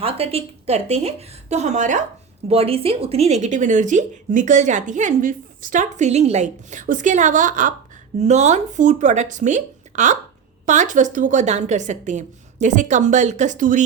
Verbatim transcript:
करके करते हैं तो हमारा बॉडी से उतनी नेगेटिव एनर्जी निकल जाती है and we start feeling light. उसके अलावा आप नॉन फूड प्रोडक्ट्स में आप पांच वस्तुओं का दान कर सकते हैं, जैसे कंबल, कस्तूरी,